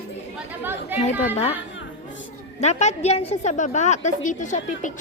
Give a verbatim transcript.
May baba. Dapat diyan siya sa baba, tapos dito siya pipicture.